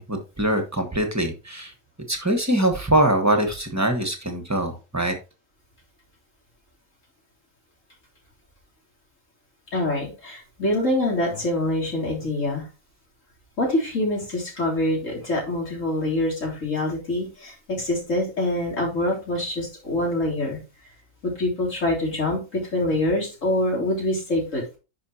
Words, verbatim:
would blur completely. It's crazy how far what if scenarios can go, right? Alright, building on that simulation idea, what if humans discovered that multiple layers of reality existed and a world was just one layer? Would people try to jump between layers or would we stay put?